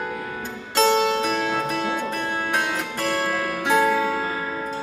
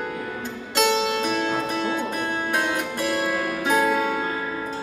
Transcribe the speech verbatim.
(no speech)